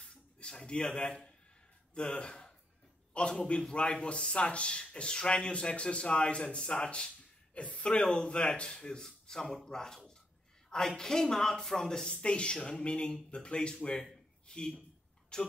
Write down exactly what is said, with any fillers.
This idea that the automobile ride was such a strenuous exercise and such a thrill that is somewhat rattled. I came out from the station, meaning the place where he took